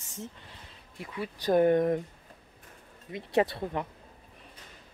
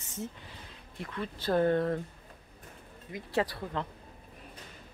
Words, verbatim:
qui coûte euh, huit quatre-vingts.